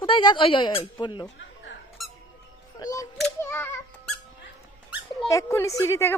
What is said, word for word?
কোথায় যাস? ওই ওই ওই পড়লো। এক্ষুনি সিঁড়ি থেকে